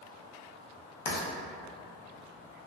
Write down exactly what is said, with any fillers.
(no speech)